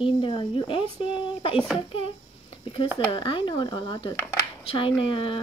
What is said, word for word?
in the U S A, but it's okay because uh, I know a lot of China